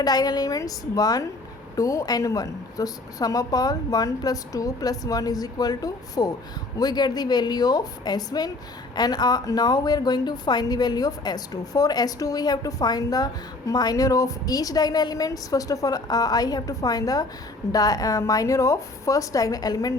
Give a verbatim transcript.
diagonal elements one, two and one. So sum of all one plus two plus one is equal to four. We get the value of S one, and uh, now we are going to find the value of S two. For S two we have to find the minor of each diagonal elements. First of all uh, I have to find the di uh, minor of first diagonal element